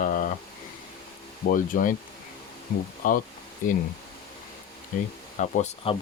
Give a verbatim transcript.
uh, ball joint, move out, in. Okay, tapos ab